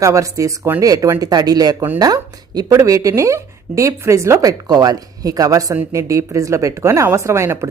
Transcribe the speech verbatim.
Covers తీసుకోండి, ఎటువంటి తడి లేకుండా. ఇప్పుడు వీటిని డీప్ ఫ్రిడ్జ్లో పెట్టుకోవాలి. ఈ కవర్స్ అన్నిటిని డీప్ ఫ్రిడ్జ్లో పెట్టుకొని అవసరమైనప్పుడు